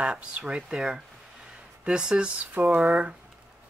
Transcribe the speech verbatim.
flaps right there. This is for